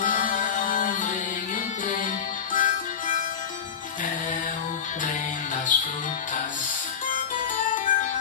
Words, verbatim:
Vem um trem, é o trem das frutas.